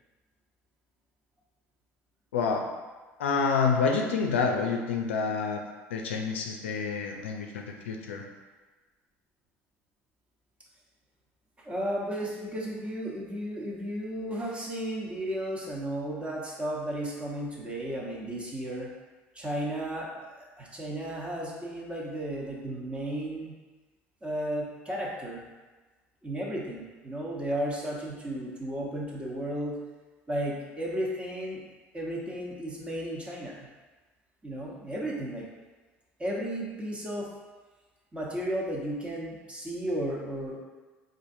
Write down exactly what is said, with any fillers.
Wow. And why you think that? Why you think that the Chinese is the language of the future? Uh, but it's because if you if you if you have seen videos and all that stuff that is coming today, I mean this year, China China has been like the like the main uh, character in everything. You know, they are starting to to open to the world. Like everything everything is made in China. You know, everything like every piece of material that you can see or, or